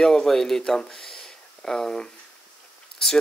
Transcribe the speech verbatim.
белого или там э,